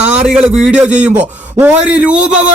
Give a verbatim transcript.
ആറുകൾ video ചെയ്യുമ്പോ ഒരു രൂപ